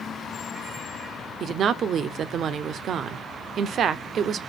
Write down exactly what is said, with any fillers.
He did not believe that the money was gone. In fact, it was